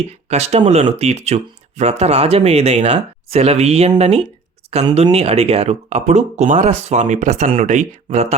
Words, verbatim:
కష్టములను తీర్చు వ్రతరాజమేదైనా సెలవీయండని స్కందుణ్ణి అడిగారు. అప్పుడు కుమారస్వామి ప్రసన్నుడై వ్రత